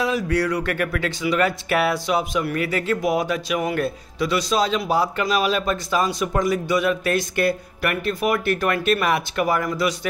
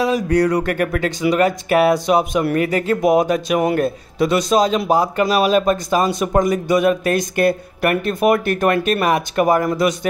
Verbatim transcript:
Video के prediction. तो guys कैसे आप सब, उम्मीद है कि बहुत अच्छे होंगे। तो दोस्तों आज हम बात करने वाले हैं पाकिस्तान सुपर लीग दो हज़ार तेईस के चौबीस टी ट्वेंटी मैच के बारे में। दोस्तों